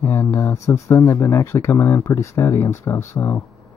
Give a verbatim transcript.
And uh, since then they've been actually coming in pretty steady and stuff, so